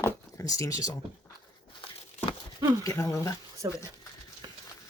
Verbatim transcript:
And the steam's just all mm. getting all over. So good.